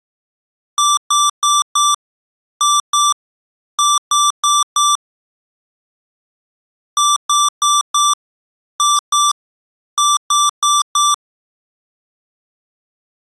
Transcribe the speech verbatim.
(no speech)